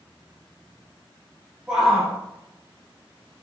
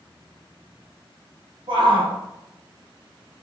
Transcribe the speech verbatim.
Wow!